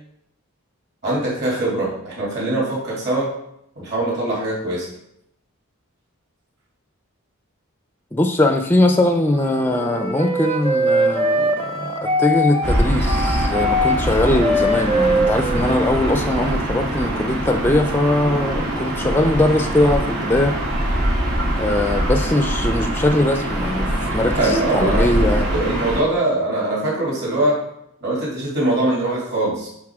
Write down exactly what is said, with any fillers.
عندك فيها خبرة، احنا خلينا نفكر سوا ونحاول نطلع حاجة كويسة. بص يعني في مثلا آه، ممكن آه، اتجه للتدريس زي ما كنت شغال زمان. يعني انت عارف ان انا الاول اصلا اول ما اتخرجت من كليه التربيه فكنت شغال مدرس كده في البدايه، آه، بس مش مش بشكل رسمي يعني في مراكز ايوه هو تعليميه. الموضوع ده انا انا فاكره، بس اللي هو انا قلت انت شلت الموضوع من دماغك خالص.